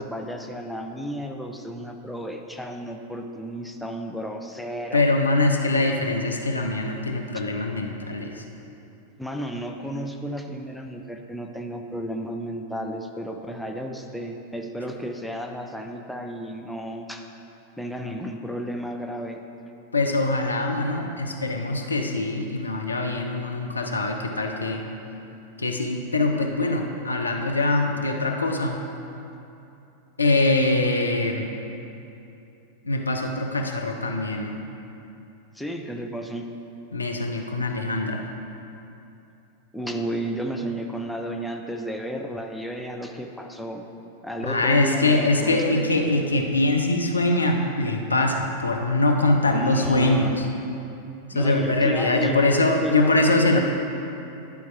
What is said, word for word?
Váyase a la mierda, usted es un aprovechado, un oportunista, un grosero. Pero, mano, es que la diferencia es que la mía no tiene problemas mentales. Mano, no conozco la primera mujer que no tenga problemas mentales, pero pues allá usted. Espero que sea la sanita y no tenga ningún problema grave. Pues ojalá, mano, esperemos que sí, que me vaya bien, uno nunca sabe qué tal que, que sí. Pero pues bueno, hablando ya de otra cosa, eh, me pasó otro cacharro también. Sí, ¿qué le pasó? Me soñé con Alejandra. Uy, yo me soñé con la doña antes de verla y vea lo que pasó. Al otro Ah, es día, que, es que, el que, el que bien sí sueña, le pasa por no contar los no, sueños. Sí, no, yo, yo, yo, por eso, yo por eso se lo,